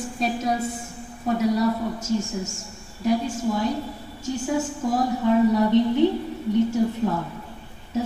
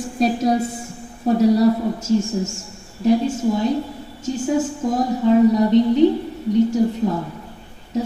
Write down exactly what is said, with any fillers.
set us for the love of Jesus. That is why Jesus called her lovingly little flower.